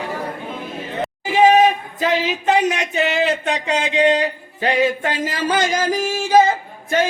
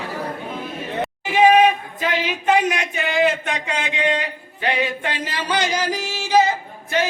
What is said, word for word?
ಚೈತನ್ಯ ಚೇತಕಗೆ ಚೈತನ್ಯ ಮಯನಿಗೆ